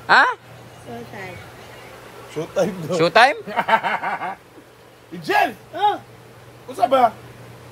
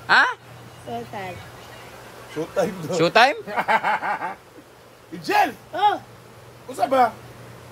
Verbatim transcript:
Ha? Showtime. Showtime? Showtime? Ijel? Oh. Usa ba?